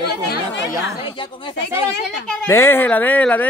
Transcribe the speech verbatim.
Déjela, déjela, déjela.